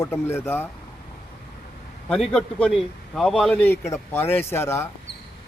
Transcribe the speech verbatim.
పోవటం లేదా? పని కట్టుకొని కావాలని ఇక్కడ పాడేశారా?